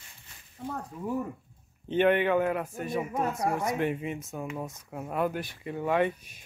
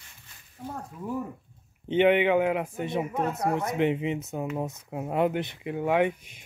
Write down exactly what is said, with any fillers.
E aí galera, sejam todos muito bem-vindos ao nosso canal. Deixa aquele like.